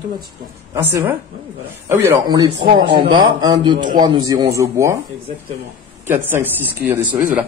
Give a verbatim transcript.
Automatiquement. Ah, c'est vrai? Oui, voilà. Ah oui, alors on les prend en bas. un, deux, trois, nous irons au bois. Exactement. quatre, cinq, six, cueillir des cerises. Voilà.